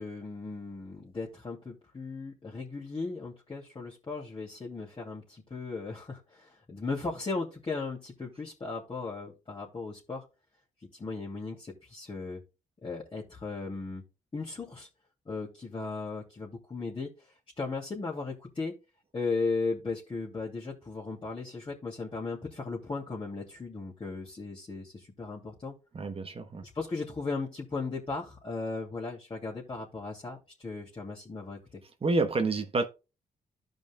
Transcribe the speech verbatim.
hem, d'être un peu plus régulier, en tout cas sur le sport. Je vais essayer de me faire un petit peu, heu, de me forcer en tout cas un petit peu plus par rapport, heu, par rapport au sport. Effectivement, il y a moyen que ça puisse, heu heu, être, hem, une source, heu, qui va qui va beaucoup m'aider. Je te remercie de m'avoir écouté, heu, parce que, bah, déjà de pouvoir en parler, c'est chouette. Moi, ça me permet un peu de faire le point quand même là-dessus, donc heu, c'est c'est c'est super important. Ouais, bien sûr, ouais. Je pense que j'ai trouvé un petit point de départ, heu, voilà, je vais regarder par rapport à ça. Je te je te remercie de m'avoir écouté. Oui, après n'hésite pas